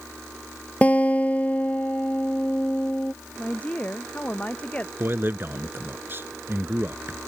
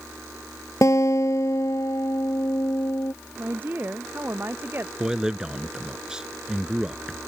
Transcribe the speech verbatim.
My dear, how am I to get... The boy lived on with the Marks and grew up